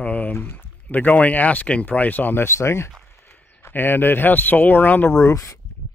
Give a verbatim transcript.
um, the going asking price on this thing. And it has solar on the roof.